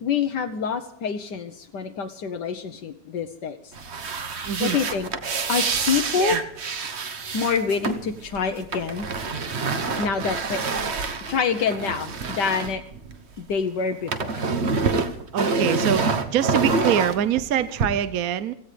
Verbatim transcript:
we have lost patience when it comes to relationship these days. What do you think? Are people Yeah. more willing to try again now that try again now than they were before? Okay, so just to be clear, when you said try again,